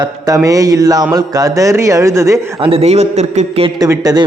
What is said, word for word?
சத்தமே இல்லாமல் கதறி அழுதது அந்த தெய்வத்திற்கு கேட்டுவிட்டது.